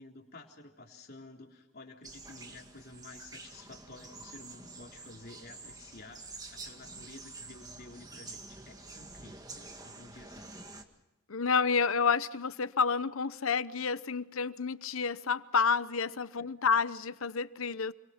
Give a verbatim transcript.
do pássaro passando. Olha, acredita em mim, é a coisa mais satisfatória que um ser humano pode fazer, é apreciar aquela natureza que Deus deu ali pra gente. É incrível, não tem exato. Não, e eu eu acho que você falando consegue, assim, transmitir essa paz e essa vontade de fazer trilhas.